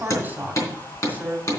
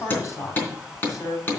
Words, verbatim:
Tartar sauce served